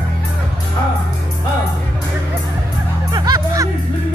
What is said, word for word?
Ah, ah.